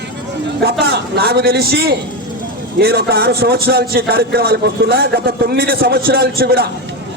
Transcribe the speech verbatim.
గత నాకు తెలిసి నేను ఒక ఆరు సంవత్సరాల నుంచి కార్యక్రమాలకు వస్తున్నా. గత తొమ్మిది సంవత్సరాల నుంచి కూడా